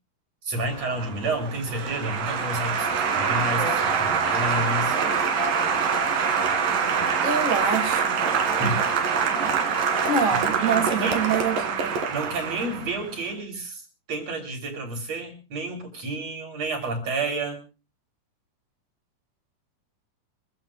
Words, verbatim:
Você vai encarar um de um milhão? Tem certeza? Nunca conversar mais, mais. Eu acho. Não, não sei bem. Não quer nem ver o que eles têm pra dizer pra você? Nem um pouquinho, nem a plateia.